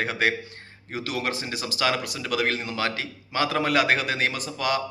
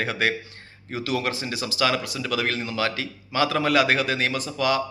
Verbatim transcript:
അദ്ദേഹത്തെ യൂത്ത് കോൺഗ്രസിന്റെ സംസ്ഥാന പ്രസിഡന്റ് പദവിയിൽ നിന്നും മാറ്റി. മാത്രമല്ല അദ്ദേഹത്തെ നിയമസഭാ